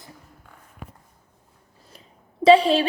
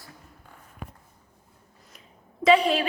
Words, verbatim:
The heavy